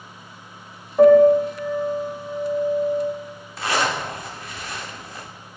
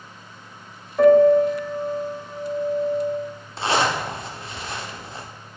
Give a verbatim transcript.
(no speech)